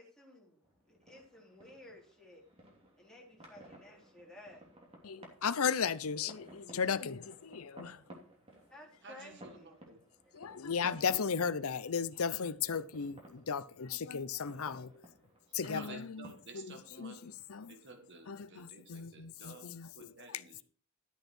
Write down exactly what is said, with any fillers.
It's some, it's some weird shit, and they be fucking that shit up. I've heard of that juice. Turducken. To see you. That's crazy. Yeah, I've definitely heard of that. It is definitely turkey, duck, and chicken somehow together. They stuff one. They took the, the, the, the, the, the, put that in the